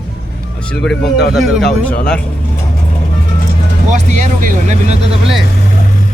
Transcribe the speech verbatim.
सिलगढी पुग्दा ओर्दा बेलुका हुन्छ होला। अस्ति यहाँ रोकेको होइन विनोद तपाईँले?